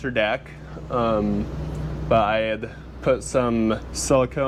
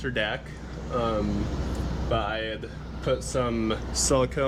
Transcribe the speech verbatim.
deck, um, but I had put some silicone